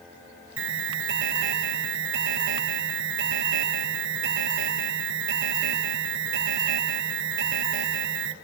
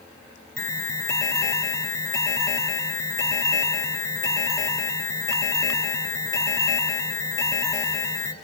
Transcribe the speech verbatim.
(no speech)